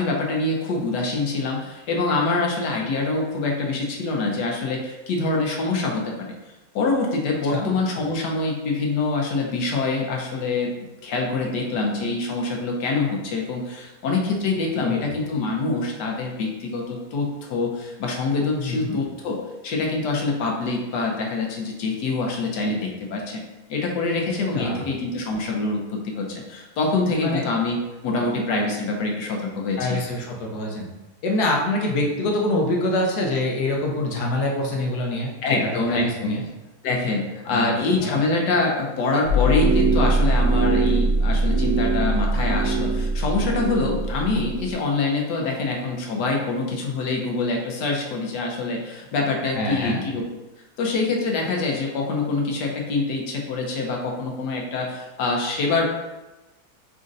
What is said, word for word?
ব্যাপারটা নিয়ে খুব উদাসীন ছিলাম এবং আমার আসলে আইডিয়াটাও খুব একটা বেশি ছিল না যে আসলে কি ধরনের সমস্যা হতে পারে। পরবর্তীতে আচ্ছা। বর্তমান সমসাময়িক বিভিন্ন আসলে বিষয়ে আসলে খেয়াল করে দেখলাম যে এই সমস্যাগুলো কেন হচ্ছে এবং অনেক ক্ষেত্রেই দেখলাম এটা কিন্তু মানুষ তাদের ব্যক্তিগত তথ্য বা সংবেদনশীল হুম। তথ্য সেটা কিন্তু আসলে পাবলিক বা দেখা যাচ্ছে যে যে কেউ আসলে চাইলে দেখতে পাচ্ছে। এটা করে রেখেছে এবং এই আচ্ছা। থেকেই কিন্তু সমস্যাগুলোর উৎপত্তি হচ্ছে। তখন থেকে মানে কিন্তু আমি মোটামুটি প্রাইভেসির ব্যাপারে একটু সতর্ক হয়েছি। প্রাইভেসি সতর্ক হয়েছেন। এমনি আপনার কি ব্যক্তিগত কোনো অভিজ্ঞতা আছে যে এরকম কোনো ঝামেলায় পড়ছেন এগুলো নিয়ে? ডেটা একদম, প্রাইভেসি একদম। নিয়ে? দেখেন আ এই ঝামেলাটা পড়ার পরেই কিন্তু আসলে আমার এই আসলে চিন্তাটা মাথায় আসলো। সমস্যাটা হলো আমি এই যে অনলাইনে তো দেখেন এখন সবাই কোনো কিছু হলেই Google এ একটা সার্চ করি যে আসলে ব্যাপারটা হ্যাঁ, কি, হ্যাঁ। কিরকম। তো সেই ক্ষেত্রে দেখা যায় যে কখনো কোনো কিছু একটা কিনতে ইচ্ছে করেছে বা কখনো কোনো একটা আ সেবার